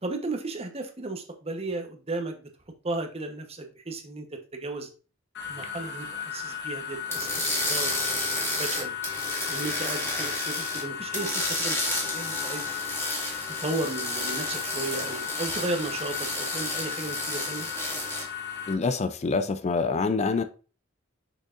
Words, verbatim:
طب أنت ما فيش أهداف كده مستقبلية قدّامك بتحطها كده لنفسك بحيث إن أنت تتجاوز المرحلة اللي أنت حاسس بيها ديّة، حاسس بالإحباط وحاسس بالفشل، وإن أنت قاعد بتعمل شغل كده، ما فيش أي خطة كده مستقبلية أنت عايز تطوّر من من نفسك شوية أو أو تغيّر نشاطك أو تعمل أي حاجة من كده تانية؟ للأسف، للأسف ما عن أنا